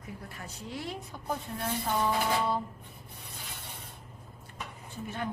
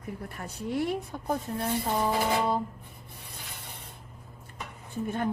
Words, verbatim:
그리고 다시 섞어주면서 준비를 한번